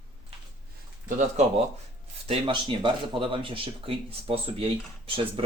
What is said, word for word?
Dodatkowo w tej maszynie bardzo podoba mi się szybki sposób jej przezbrojenia.